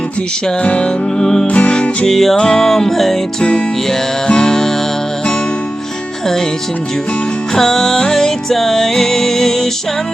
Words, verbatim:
ที่ฉันจะยอมให้ทุกอย่างให้ฉันหยุดหายใจฉัน